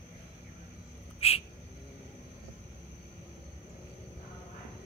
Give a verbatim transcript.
Shh.